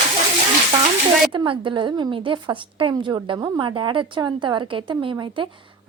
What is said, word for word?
ఈ పాము పేరు అయితే మాకు తెలియదు, మేము ఇదే ఫస్ట్ టైం చూడడము. మా డాడీ వచ్చేంత వరకు అయితే మేమైతే